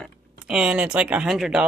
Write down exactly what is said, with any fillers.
and it's like a hundred dollars.